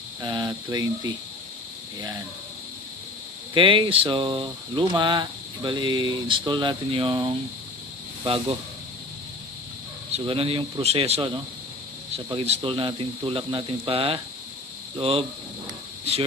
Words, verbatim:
twenty. Ayan. Okay, so luma, i-install natin yung bago. So ganun yung proseso, no? Sa pag-install natin, tulak natin pa loob.